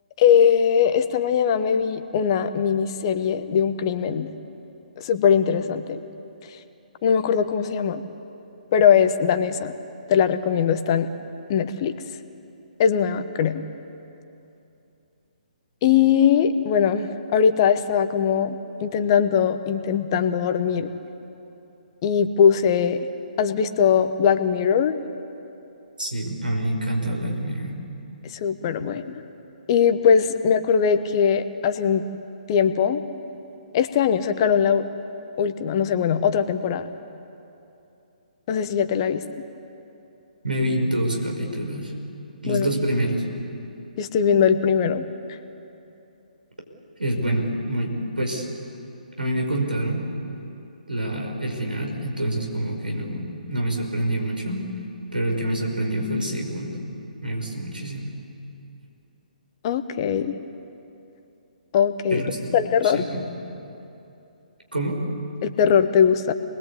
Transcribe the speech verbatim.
Eh, esta mañana me vi una miniserie de un crimen súper interesante. No me acuerdo cómo se llama, pero es danesa. Te la recomiendo, está en Netflix. Es nueva, creo. Y bueno, ahorita estaba como intentando, intentando dormir y puse, ¿has visto Black Mirror? Sí, a mí me encanta Black Mirror. Es súper bueno. Y pues me acordé que hace un tiempo, este año sacaron la u- última, no sé, bueno, otra temporada. No sé si ya te la viste. Me vi dos capítulos, los Bueno, dos primeros. yo estoy viendo el primero. Es bueno, muy, pues a mí me contaron la, el final, entonces como que no, no me sorprendió mucho, pero el que me sorprendió fue el segundo. Me gustó muchísimo. Ok, ok. ¿Te ¿Te gusta el gusta? terror? Sí. ¿Cómo? ¿El terror te gusta?